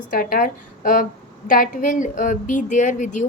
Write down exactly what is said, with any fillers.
that are uh, that will uh, be there with you